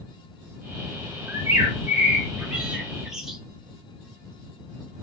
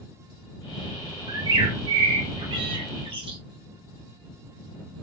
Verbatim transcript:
(no speech)